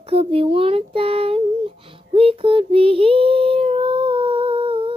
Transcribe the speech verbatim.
could be one of them. We could be heroes.